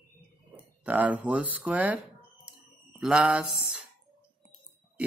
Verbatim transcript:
তার whole square plus